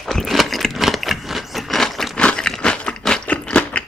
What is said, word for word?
(no speech)